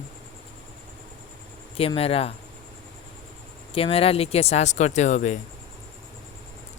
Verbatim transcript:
Camera camera লিখে search করতে হবে।